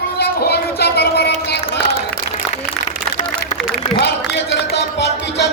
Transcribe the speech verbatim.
भवानीच्या दरबारात लागला. भारतीय जनता पार्टीच्या